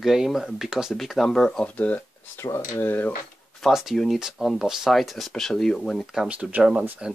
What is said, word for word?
game because the big number of the uh, fast units on both sides, especially when it comes to Germans and